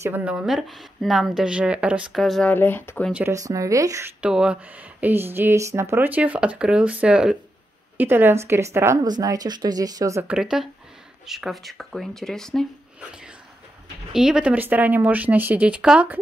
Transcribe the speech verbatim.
в номер. Нам даже рассказали такую интересную вещь, что здесь напротив открылся итальянский ресторан. Вы знаете, что здесь все закрыто. Шкафчик какой интересный. И в этом ресторане можно сидеть как